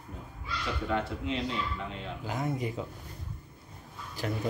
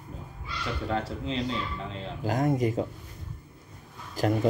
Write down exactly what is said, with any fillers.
satu racun ini nih nang ya lang gitu kok jangan